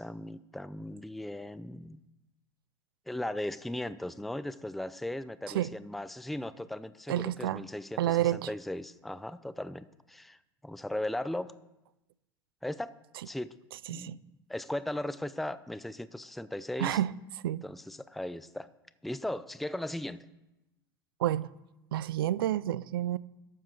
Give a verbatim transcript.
A mí también. La D es quinientos, ¿no? Y después la C es meterle Sí, cien más. Sí, no, totalmente el que seguro que es mil está a la seiscientos sesenta derecha. y seis. Ajá, totalmente. Vamos a revelarlo. Ahí está. Sí, Sí, sí, sí, sí. escueta la respuesta, mil seiscientos sesenta y seis. Sí. Entonces, ahí está. Listo, sigue con la siguiente. Bueno, la siguiente es del género.